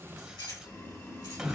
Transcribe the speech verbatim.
(no speech)